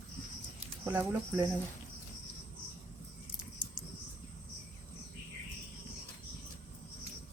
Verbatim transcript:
খোলাগুলো খুলে নেব।